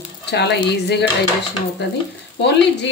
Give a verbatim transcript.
చాలా ఈజీగా డైజెషన్ అవుతుంది. ఓన్లీ